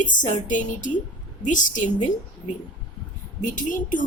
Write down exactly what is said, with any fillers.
with certainty which team will win. Between two